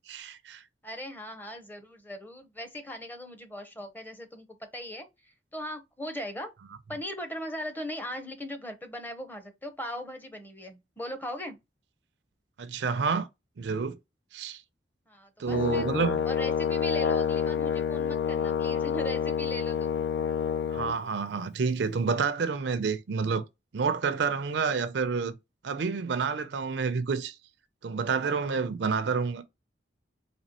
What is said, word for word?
अरे हाँ हाँ, जरूर जरूर। वैसे खाने का तो मुझे बहुत शौक है, जैसे तुमको पता ही है। तो हाँ, हो जाएगा। हाँ। पनीर बटर मसाला तो नहीं आज, लेकिन जो घर पे बना है वो खा सकते हो। पाव भाजी बनी हुई है, बोलो खाओगे? अच्छा, हाँ, जरूर। हाँ तो तो बस फिर। मतलब, और रेसिपी भी ले लो, अगली बार मुझे फोन मत करना प्लीज। रेसिपी ले लो तुम। हाँ हाँ हाँ, ठीक है, तुम बताते रहो, मैं देख मतलब नोट करता रहूंगा, या फिर अभी भी बना लेता हूँ मैं भी कुछ। तुम बताते रहो, मैं बनाता रहूंगा।